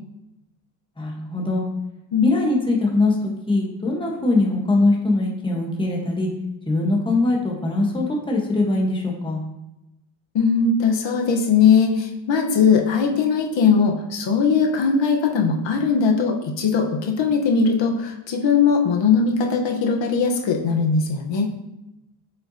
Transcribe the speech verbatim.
なるほど。未来について話すとき、どんな風に他の人の意見を受け入れたり、自分の考えとバランスを取ったりすればいいんでしょうか？うーんと、そうですね。まず、相手の意見を、そういう考え方もあるんだと一度受け止めてみると、自分も物の見方が広がりやすくなるんですよね。